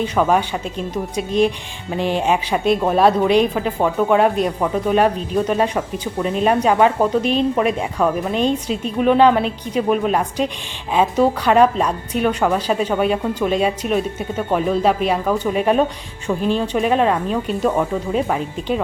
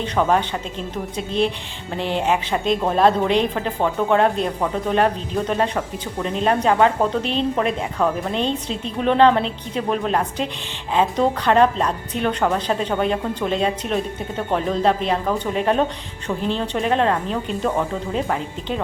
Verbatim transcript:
সবার সাথে কিন্তু হচ্ছে গিয়ে মানে একসাথে গলা ধরেই ফটো ফটো করা ফটো তোলা ভিডিও তোলা সব কিছু করে নিলাম যে আবার কতদিন পরে দেখা হবে। মানে এই স্মৃতিগুলো না মানে কী যে বলবো, লাস্টে এত খারাপ লাগছিল সবার সাথে, সবাই যখন চলে যাচ্ছিলো ওই দিক থেকে তো কল্লোলদা প্রিয়াঙ্কাও চলে গেল, সোহিনীও চলে গেল, আর আমিও কিন্তু অটো ধরে বাড়ির দিকে